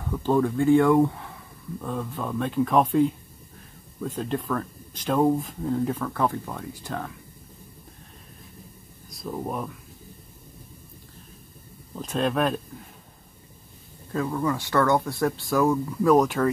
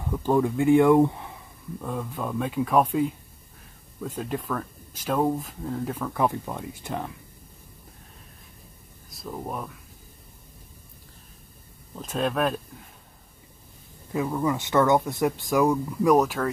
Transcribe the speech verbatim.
upload a video of uh, making coffee with a different stove and a different coffee pot each time. So uh, let's have at it. Okay, we're going to start off this episode military